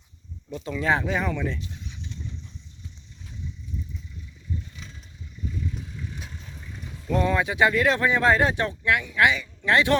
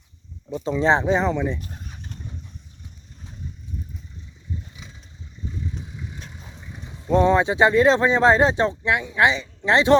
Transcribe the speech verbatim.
บ่ต้องยากเลยเฮามานี่ว้าเจ้าจับดีเด้อพ่อใหญ่ใบเด้อเจ้าไงไงไงท่อ